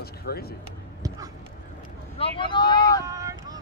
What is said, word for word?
That's crazy.